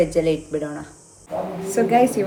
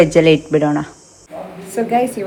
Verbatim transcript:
ಹೆಜ್ಜೆಲ್ಲ ಇಟ್ಬಿಡೋಣ. So guys